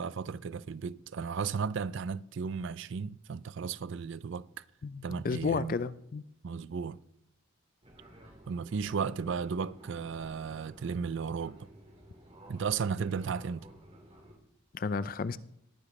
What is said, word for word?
بقى فترة كده في البيت. انا خلاص انا هبدأ امتحانات يوم عشرين، فانت خلاص فاضل يا دوبك تمن اسبوع ايام كده. اسبوع. فما فيش وقت بقى يا دوبك آه، تلم اللي وراك بقى. انت اصلا هتبدأ امتحانات امتى؟ انا الخميس